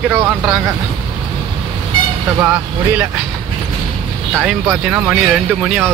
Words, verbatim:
சீக்கிரம்ன்றாங்க முடியல. டைம் பார்த்தீங்கன்னா மணி ரெண்டு மணி ஆகுது.